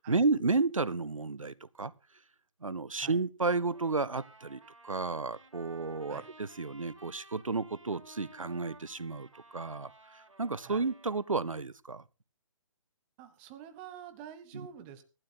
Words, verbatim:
メンメンタルの問題とか、あの、はい。心配事があったりとか、こう、あれはい。ですよね、こう仕事のことをつい考えてしまうとか、なんかそういっはい。たことはないですか？あ、それは大うん。丈夫です。